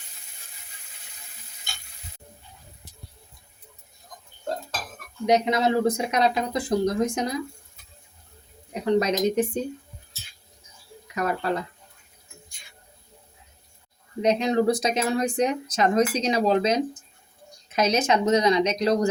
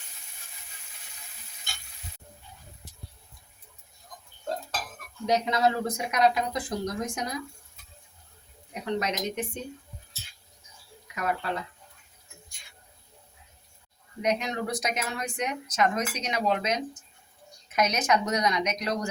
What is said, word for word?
দেখেন আমার লুডুসের কালারটা কত সুন্দর হয়েছে না। এখন বাইরে দিতেছি, খাবার পালা। দেখেন লুডুসটা কেমন হয়েছে, স্বাদ হয়েছে কিনা বলবেন। খাইলে স্বাদ বুঝে জানা, দেখলেও